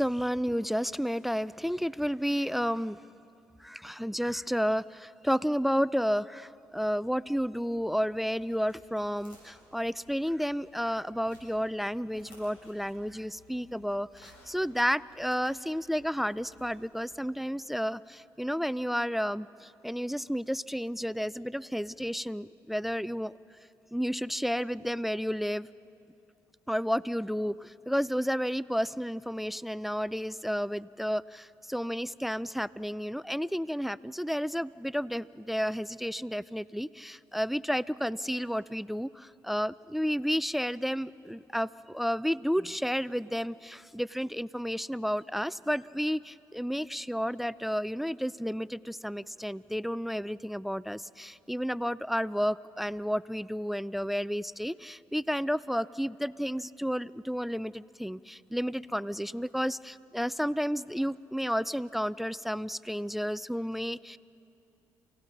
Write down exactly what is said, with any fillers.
Someone you just met, I think it will be um, just uh, talking about uh, uh, what you do or where you are from, or explaining them uh, about your language, what language you speak about. So that uh, seems like a hardest part, because sometimes uh, you know when you are um, when you just meet a stranger, there's a bit of hesitation whether you you should share with them where you live or what you do, because those are very personal information. And nowadays uh, with the so many scams happening, you know anything can happen, so there is a bit of def- the hesitation. Definitely uh, we try to conceal what we do. Uh, we, we share them uh, f- uh, we do share with them different information about us, but we make sure that uh, you know it is limited to some extent. They don't know everything about us, even about our work and what we do and uh, where we stay. We kind of uh, keep the things to a to a limited thing, limited conversation, because uh, sometimes you may also encounter some strangers who may